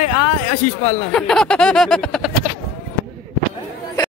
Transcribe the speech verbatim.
आशीष पालना